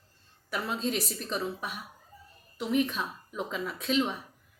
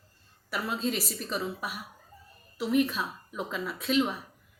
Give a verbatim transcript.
तर मग ही रेसिपी करून पहा, तुम्ही खा, लोकांना खिलवा